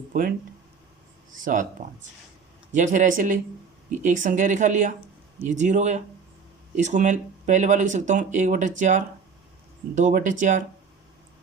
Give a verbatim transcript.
Point सात पाँच। या फिर ऐसे ले कि एक संख्या रेखा लिया, ये जीरो हो गया, इसको मैं पहले वाले लिख सकता हूँ एक बटे चार, दो बटे चार,